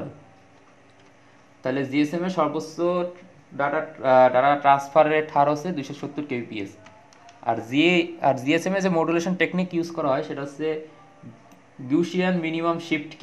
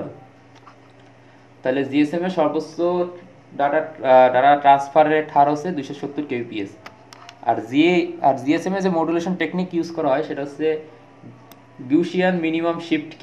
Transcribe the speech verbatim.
তাহলে জিএসএম এর সর্বোচ্চ ডাটা ডাটা ট্রান্সফার রেট হার হচ্ছে দুইশো সত্তর কেবিপিএস। আর জিএ আর জিএসএম এ যে মডুলেশন টেকনিক ইউজ করা হয় সেটা হচ্ছে গউসিয়ান মিনিমাম শিফট